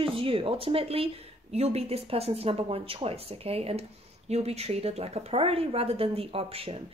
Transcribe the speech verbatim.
you. Ultimately, you'll be this person's number one choice, okay? And you'll be treated like a priority rather than the option.